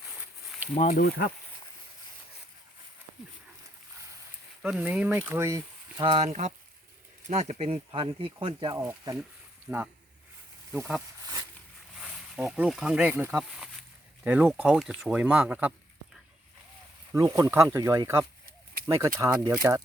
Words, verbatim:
มาดูครับต้นนี้ไม่เคยทานครับน่าจะเป็นพันธุ์ที่ค่อนจะออกกันหนักดูครับออกลูกครั้งแรกเลยครับแต่ลูกเขาจะสวยมากนะครับลูกค่อนข้างจะใหญ่ครับไม่เคยทานเดี๋ยวจะ